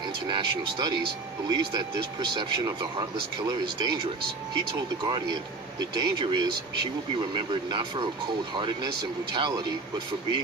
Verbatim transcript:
International Studies believes that this perception of the heartless killer is dangerous. He told The Guardian, "The danger is she will be remembered not for her cold-heartedness and brutality, but for being